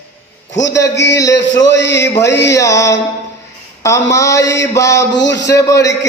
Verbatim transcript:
खुद गिले सोई भैया अमाई बाबू से बढ़ के